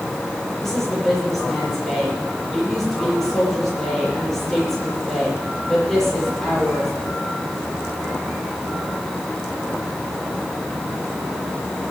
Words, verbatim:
This is the businessman's day. It used to be the soldier's day and the statesman's day, but this is ours.